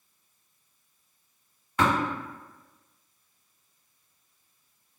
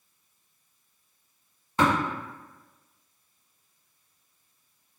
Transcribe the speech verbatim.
(no speech)